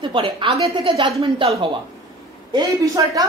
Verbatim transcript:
পারে আগে থেকে জাজমেন্টাল হওয়া এই বিষয়টা